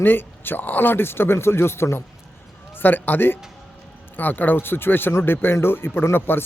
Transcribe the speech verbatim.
అన్నీ చాలా డిస్టర్బెన్స్లు చూస్తున్నాం. సరే, అది అక్కడ సిచ్యువేషన్ డిపెండ్, ఇప్పుడున్న పరిస్థితి